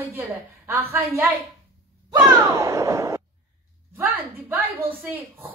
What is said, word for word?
And gaan jij, pow! Want the Bible says,